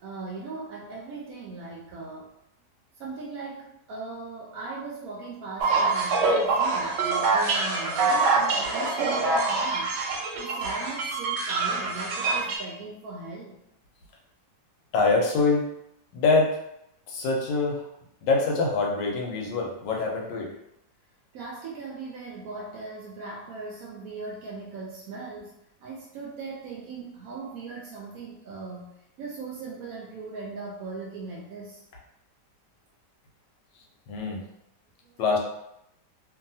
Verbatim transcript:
uh, you know, and everything like uh, something like uh, I was walking past a little friend during a message, and when she looked at me, her smile looked so tired, like it was begging for help. Tired soil? That such a that's such a heartbreaking visual. What happened to it? Plastic everywhere, bottles, wrappers, some weird chemical smells. I stood there thinking how weird something, uh, you know, so simple and pure end up uh, looking like this. Hmm. Plastic.